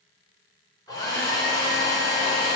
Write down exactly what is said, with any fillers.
(no speech)